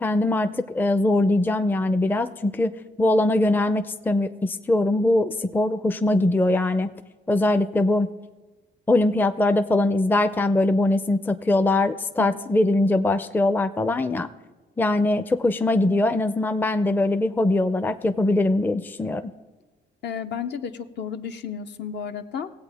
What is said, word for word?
Kendimi artık e, zorlayacağım yani biraz. Çünkü bu alana yönelmek istemi- istiyorum. Bu spor hoşuma gidiyor yani. Özellikle bu olimpiyatlarda falan izlerken böyle bonesini takıyorlar, start verilince başlıyorlar falan ya. Yani çok hoşuma gidiyor. En azından ben de böyle bir hobi olarak yapabilirim diye düşünüyorum. Ee, bence de çok doğru düşünüyorsun bu arada.